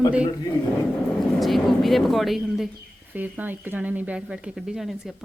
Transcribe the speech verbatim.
ਹੁੰਦੇ ਜੇ ਗੋਭੀ ਦੇ ਪਕੌੜੇ ਹੀ ਹੁੰਦੇ ਫਿਰ ਤਾਂ ਇੱਕ ਜਣੇ ਨਹੀਂ ਬੈਠ ਬੈਠ ਕੇ ਕੱਢੀ ਜਾਣੇ ਸੀ ਆਪਾਂ।